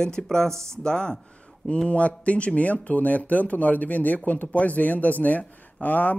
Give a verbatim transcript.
para dar um atendimento, né, tanto na hora de vender quanto pós-vendas, né, a